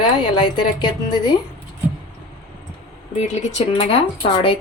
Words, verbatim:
ఎలా అయితే రెక్కేస్తుంది ఇది. వీటికి చిన్నగా తాడైతే